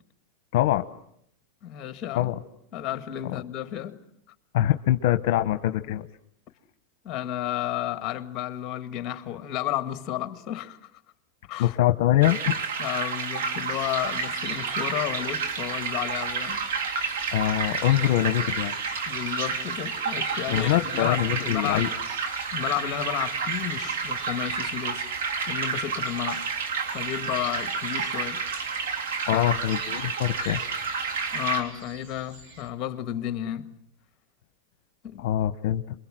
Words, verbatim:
طبعا. ماشي يا عم. طبعا. انا عارف ان انت طبعا. هداف يعني. انت تلعب مركزك ايه مثلا؟ انا عارف بقى اللي هو الجناح و... لا بلعب نص ملعب الصراحه. نص ساعة ثمانية. آه، بالظبط اللي هو بستلم الكوره والف واوزع لعب يعني. آه انظر ولا بكر يعني. بالظبط كده. بس يعني بالمناسبة الملعب يعني بكر الملعب لعيب. الملعب اللي انا بلعب فيه مش خماسي سداسي، بنبقى ستة في الملعب، فبيبقى كبير شوية. اه فبتجيب فرق يعني. اه فهيبقى بظبط الدنيا يعني. اه فهمت.